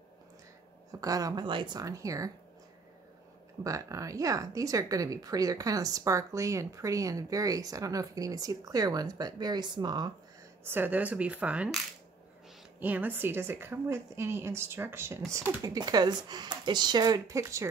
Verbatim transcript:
I've got all my lights on here. But uh, yeah, these are going to be pretty. They're kind of sparkly and pretty and very, I don't know if you can even see the clear ones, but very small. So those will be fun. And let's see, does it come with any instructions? Because it showed pictures.